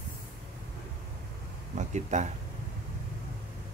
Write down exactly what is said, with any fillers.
mà kita